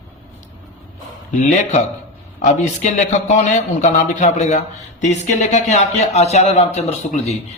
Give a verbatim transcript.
लेखक, अब इसके लेखक कौन है, उनका नाम लिखना पड़ेगा। तो इसके लेखक है आके आचार्य रामचंद्र शुक्ल जी।